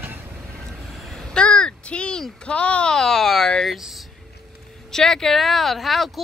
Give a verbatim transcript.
thirteen cars. Check it out. How cool.